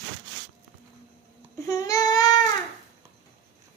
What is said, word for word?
No.